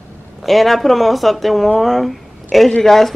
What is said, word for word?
And I put them on something warm. As you guys can